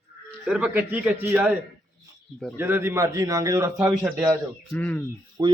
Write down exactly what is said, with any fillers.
ਸਿਰਫ ਕੱਚੀ ਕੱਚੀ ਆਏ ਜਦੋਂ ਦੀ ਮਰਜੀ ਲੰਘ ਜੋ ਰੱਸਾ ਵੀ ਛੱਡਿਆ ਜੋ ਹੂੰ ਕੋਈ